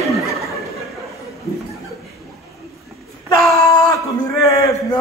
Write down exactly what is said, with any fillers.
Tá, com